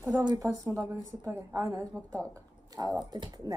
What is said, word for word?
To dobrý pas smo dobili super. Áno, zbog tog. Ale opet ne.